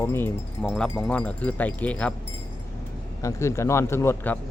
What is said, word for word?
มีมองรับมองนอนก็คือไต่เกะครับกลางคืนก็นอนทึ่งรถครับ